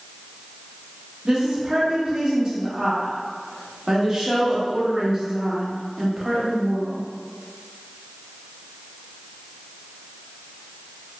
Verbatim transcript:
This is partly pleasing to the eye, by the show of order and design, and partly mortal.